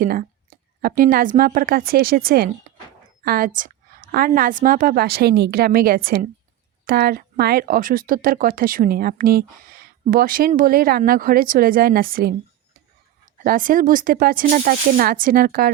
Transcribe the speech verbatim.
পাচ্ছি না। আপনি নাজমা আপার কাছে এসেছেন? আজ আর নাজমা আপা বাসায় নেই, গ্রামে গেছেন। তার মায়ের অসুস্থতার কথা শুনে আপনি বসেন বলেই রান্নাঘরে চলে যায় নাসরিন। রাসেল বুঝতে পারছে না তাকে না চেনার কারণ